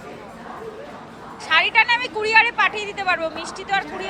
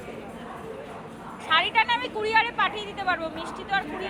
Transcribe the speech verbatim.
শাড়িটা না আমি কুরিয়ারে পাঠিয়ে দিতে পারবো, মিষ্টি তো আর কুরিয়ার